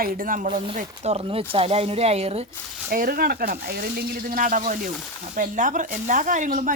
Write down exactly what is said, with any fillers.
Side നമ്മളൊന്ന് വെ തുറന്ന് വെച്ചാൽ അതിനൊരു എയർ എയർ കണക്കണം. എയർ ഇല്ലെങ്കിൽ ഇതിങ്ങനെ അട പോലെയാവും. അപ്പോൾ എല്ലാ എല്ലാ കാര്യങ്ങളും